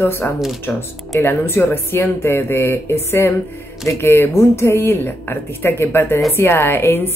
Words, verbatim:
A muchos. El anuncio reciente de E S E M de que Moon Tail, artista que pertenecía a N